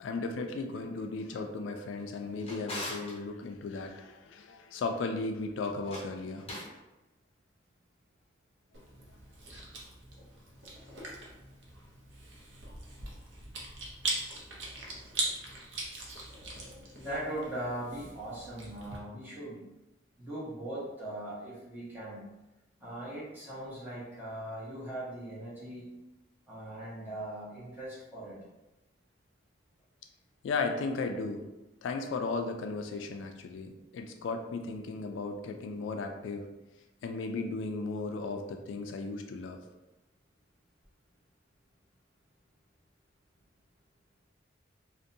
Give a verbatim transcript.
I'm definitely going to reach out to my friends and maybe I will go look into that soccer league we talked about earlier. That would uh, be awesome. Uh, we should do both uh, if we can. Uh, it sounds like uh, you have the energy uh, and uh, interest for it. Yeah, I think I do. Thanks for all the conversation actually. It's got me thinking about getting more active and maybe doing more of the things I used to love.